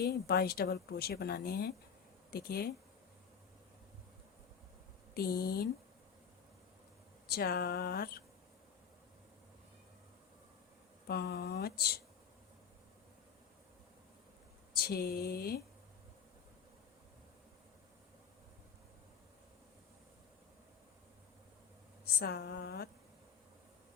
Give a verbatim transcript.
बाईस double crochet बनाने हैं। देखिए तीन, चार, पाँच, छः, सात,